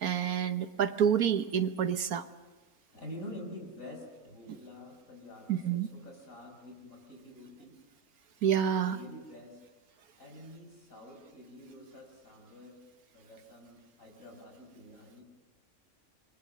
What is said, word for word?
and Paturi in Odisha. And you know, in the West, Dhokla, Punjab में Mhm. सरसों का साग with मक्के की रोटी, which is Yeah. really best. And in the South, idli dosa, sambar, rasam, Hyderabadi biryani.